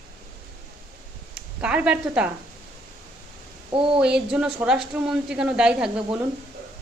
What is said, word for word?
কার ব্যর্থতা? ও এর জন্য স্বরাষ্ট্রমন্ত্রী কেন দায়ী থাকবে বলুন?